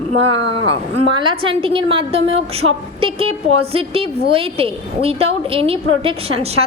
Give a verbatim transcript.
মালা চ্যান্টিংয়ের মাধ্যমেও সব থেকে পজিটিভ ওয়েতে উইথাউট এনি প্রোটেকশান